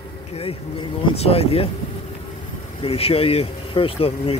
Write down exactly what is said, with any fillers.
Okay, I'm going to go inside here. I'm going to show you, first off, I'm going